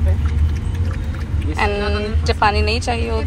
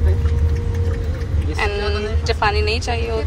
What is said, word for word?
and जब पानी नहीं चाहिए हो